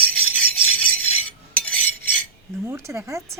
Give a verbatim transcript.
মুড়ছে দেখা যাচ্ছে।